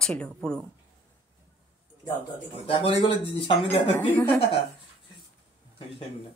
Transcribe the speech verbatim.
ছিল পুরো। তারপর এগুলো সামনে